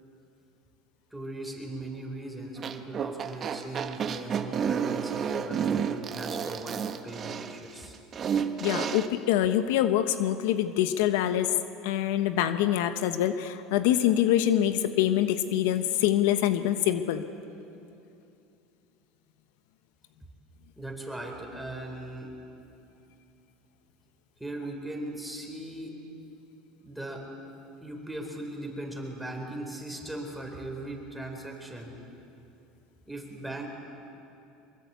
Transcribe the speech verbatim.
tourists in many regions, people often exchange their home currency for local cash to avoid payment issues. Yeah, U P, uh, U P I works smoothly with digital wallets and banking apps as well. Uh, this integration makes the payment experience seamless and even simple. That's right, and here we can see the U P I fully depends on banking system for every transaction. If bank